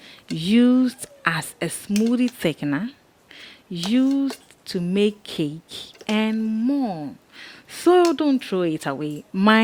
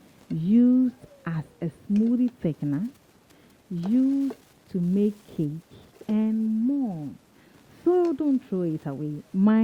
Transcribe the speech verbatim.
used as a smoothie thickener, used to make cake, and more. So don't throw it away. My